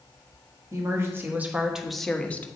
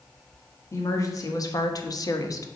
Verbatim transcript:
The emergency was far too serious to